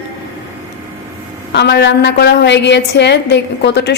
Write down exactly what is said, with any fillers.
আমার রান্না করা হয়ে গিয়েছে, কতটা